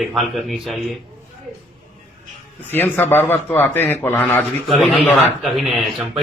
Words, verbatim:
देखभाल करनी चाहिए। सीएम साहब बार बार तो आते हैं कोल्हान, आज भी तो कोल्हान कभी नहीं आए। चंपई